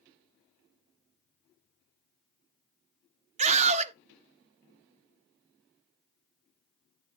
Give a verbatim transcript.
Ow!